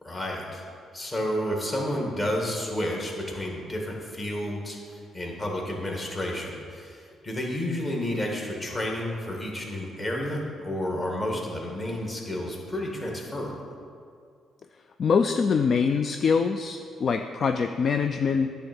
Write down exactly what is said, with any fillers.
Right. So if someone does switch between different fields in public administration, do they usually need extra training for each new area, or are most of the main skills pretty transferable? Most of the main skills, like project management,